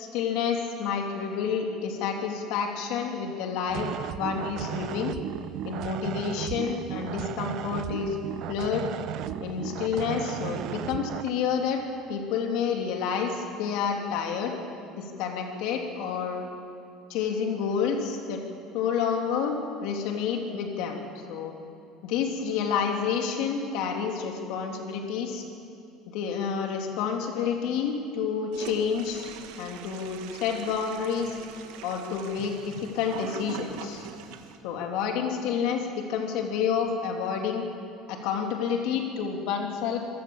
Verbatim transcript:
Stillness might reveal dissatisfaction with the life one is living. In motivation and discomfort is blurred in stillness, so it becomes clear that people may realize they are tired, disconnected, or chasing goals that no longer resonate with them. So, this realization carries responsibilities, the uh, responsibility to change and to set boundaries or to make difficult decisions. So, avoiding stillness becomes a way of avoiding accountability to oneself